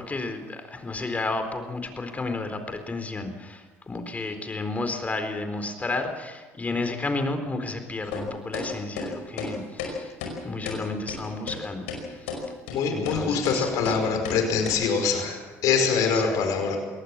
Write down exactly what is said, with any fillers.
que, no sé, ya va por, mucho por el camino de la pretensión, como que quieren mostrar y demostrar, y en ese camino como que se pierde un poco la esencia de lo que muy seguramente estaban buscando. Muy, muy justa esa palabra, pretenciosa, esa era la palabra.